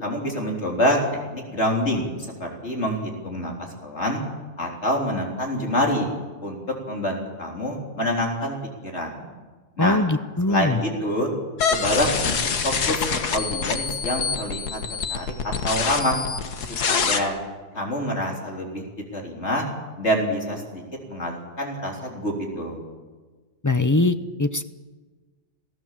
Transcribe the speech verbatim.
Kamu bisa mencoba teknik grounding seperti menghitung napas pelan atau menekan jemari untuk membantu kamu menenangkan pikiran. Nah, Oh gitu. selain itu, cobalah untuk fokus ke audiens yang terlihat tertarik atau ramah supaya kamu merasa lebih diterima dan bisa sedikit mengalihkan rasa gugup itu. Baik, tips